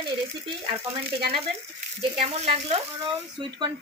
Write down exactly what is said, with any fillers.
এই রেসিপি আর কমেন্টে জানাবেন যে কেমন লাগলো। Sweet corn